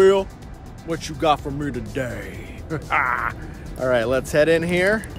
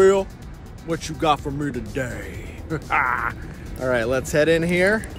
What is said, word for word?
What you got for me today? All right, let's head in here.